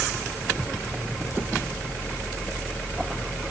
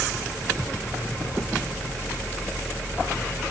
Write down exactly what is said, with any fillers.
(no speech)